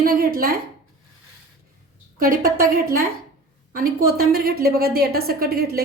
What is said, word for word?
घेतलाय, कढीपत्ता घेतलाय आणि कोथिंबीर घेतली बघा, देठा सकट घेतले.